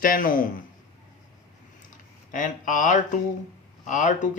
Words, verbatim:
ten ohm, and R two R two